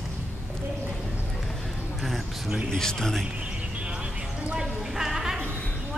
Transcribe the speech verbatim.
Absolutely stunning.